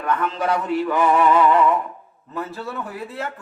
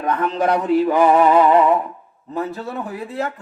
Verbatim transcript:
রাহাম গড়া ভরিব মঞ্চ জন হয়ে দিয়া